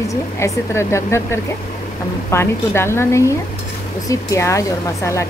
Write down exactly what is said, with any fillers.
लीजिए ऐसे तरह ढक ढक करके। हम पानी तो डालना नहीं है, उसी प्याज और मसाला